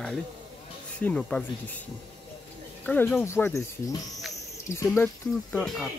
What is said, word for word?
Allez, s'ils n'ont pas vu du film. Quand les gens voient des films, ils se mettent tout le temps à